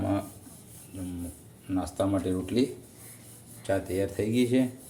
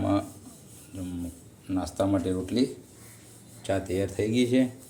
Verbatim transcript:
નાસ્તા માટે રોટલી ચા તૈયાર થઈ ગઈ છે।